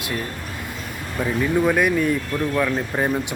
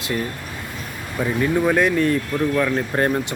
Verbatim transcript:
మరి నిన్ను వలె నీ పొరుగు వారిని ప్రేమించ